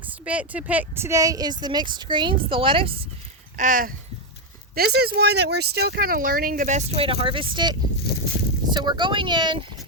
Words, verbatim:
Next bit to pick today is the mixed greens, the lettuce. Uh, this is one that we're still kind of learning the best way to harvest it. So we're going in